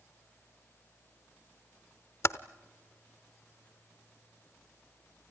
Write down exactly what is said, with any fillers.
(no speech)